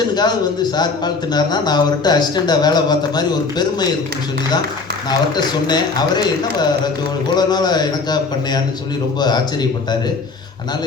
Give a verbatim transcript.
அதுக்காக வந்து சார் வாழ்த்தினார்னா நான் அவர்கிட்ட அசிஸ்டண்டாக வேலை பார்த்த மாதிரி ஒரு பெருமை இருக்குன்னு சொல்லி தான் நான் அவர்கிட்ட சொன்னேன். அவரே என்ன இவ்வளோ நாள் எனக்காக பண்ணையான்னு சொல்லி ரொம்ப ஆச்சரியப்பட்டார். அதனால்